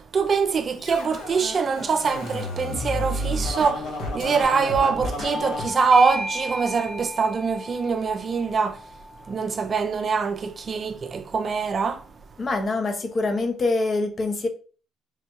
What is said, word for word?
Tu pensi che chi abortisce non c'ha sempre il pensiero fisso di dire ah io ho abortito, chissà oggi come sarebbe stato mio figlio, mia figlia, non sapendo neanche chi e com'era? Ma no, ma sicuramente il pensiero